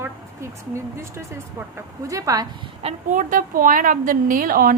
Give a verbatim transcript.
fix নির্দিষ্ট সেই স্পটটা খুঁজে পায় and put the point of the nail on